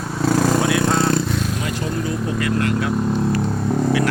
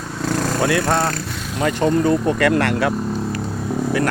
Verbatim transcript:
วันนี้พามาชมดูโปรแกรมหนังครับ